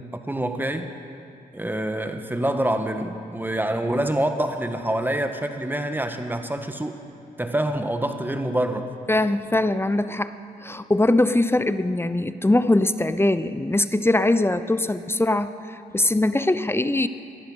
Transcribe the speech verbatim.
اكون واقعي آه، في اللي اقدر اعمله، ويعني ولازم اوضح للي حواليا بشكل مهني عشان ما يحصلش سوء تفاهم او ضغط غير مبرر. فعلا فعلا عندك حق. وبرضه في فرق بين يعني الطموح والاستعجال، يعني ناس كتير عايزة توصل بسرعة، بس النجاح الحقيقي